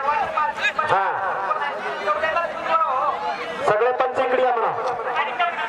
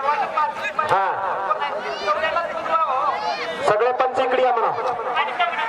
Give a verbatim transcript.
हा सगळे पंच इकडे या म्हणा.